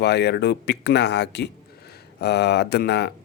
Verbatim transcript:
ಎರಡು ಪಿಕ್ನ ಹಾಕಿ ಅದನ್ನು